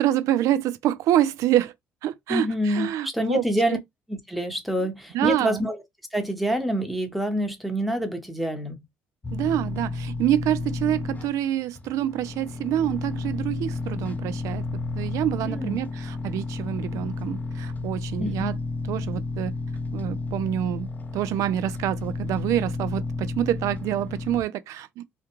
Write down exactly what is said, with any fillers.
Сразу появляется спокойствие. Мгм. Что В нет идеальных общем. родителей, что нет Да. возможности стать идеальным, и главное, что не надо быть идеальным. Да, да. И мне кажется, человек, который с трудом прощает себя, он также и других с трудом прощает. Вот я была, М. например, обидчивым ребенком. Очень. Я Мгм. тоже вот, э, э, помню, тоже маме рассказывала, когда выросла: "Вот почему ты так делала, почему я так".